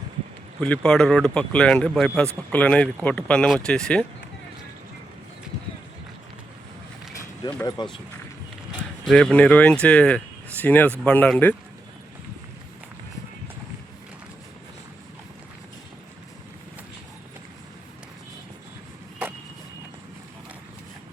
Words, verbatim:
Pulipadu road పక్కలే అండి, bypass పక్కలోనే ఇది కోట పందెం వచ్చేసి. బైపాస్ రేపు నిర్వహించే సీనియర్స్ బండ అండి.